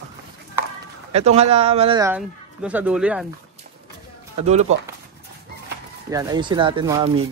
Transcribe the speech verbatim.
Itong halaman na yan, doon sa dulo yan. Sa dulo po. Yan, ayusin natin mga amigo.